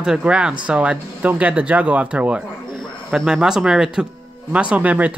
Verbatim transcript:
to the ground, so I don't get the juggle afterward. But my muscle memory took muscle memory